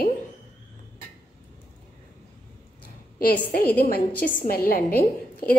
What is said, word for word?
వేస్తే ఇది మంచి స్మెల్ అండి. ఇది